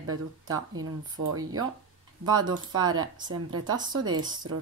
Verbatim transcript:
tutta in un foglio. Vado a fare sempre tasto destro,